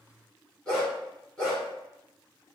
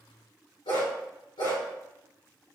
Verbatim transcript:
(no speech)